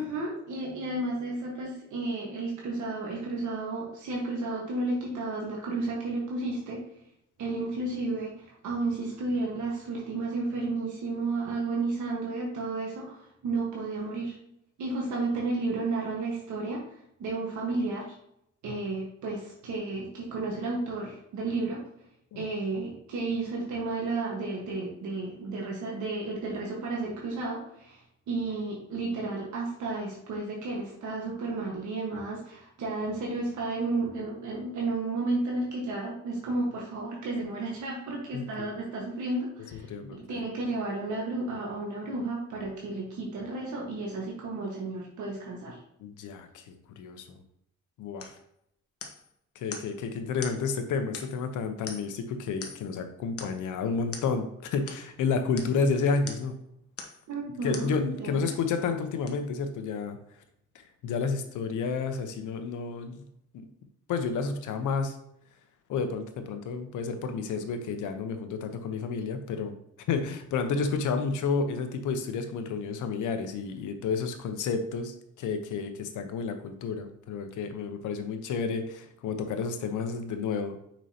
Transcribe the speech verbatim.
Ujú, Y, y además de eso, pues eh, el cruzado, el cruzado, si al cruzado tú no le quitabas la cruza que le pusiste, él inclusive, aun si estuviera en las últimas enfermísimo, agonizando de todo eso, no podía morir. Y justamente en el libro narran la historia de un familiar, eh, pues que, que conoce el autor del libro, eh, que hizo el tema de la, de, de, de, de reza- de- el- del rezo para ser cruzado y literal, hasta después de que él está súper mal y demás, ya en serio está en un, en, en- en un momento en el que ya es como, por favor, que se muera ya porque está, Sí, está sufriendo. está sufriendo. Tiene que llevar a una, bru- a, a una bruja para que le quite el rezo y es así como el señor puede descansar. Ya, qué curioso. Buah, qué, qué, qué, qué interesante este tema, este tema tan, tan místico que, que nos ha acompañado un montón en la cultura desde hace años, ¿no? Que, Ujú, yo, que no se sí. escucha tanto últimamente, ¿cierto? Ya, ya las historias así no, no, pues yo las escuchaba más, o de pronto, de pronto puede ser por mi sesgo de que ya no me junto tanto con mi familia, pero, pero antes yo escuchaba mucho ese tipo de historias como en reuniones familiares y, y de todos esos conceptos que, que, que están como en la cultura, pero que me, me pareció muy chévere como tocar esos temas de nuevo.